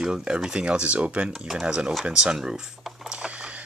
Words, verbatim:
Everything else is open, even has an open sunroof.